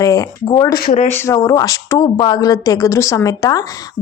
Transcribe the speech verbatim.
gold Suresh ರವರು ಅಷ್ಟು ಬಾಗಿಲು ತೆಗೆದ್ರು ಸಮೇತ